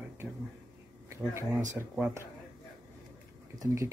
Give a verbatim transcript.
Creo que van a ser cuatro. Aquí tiene que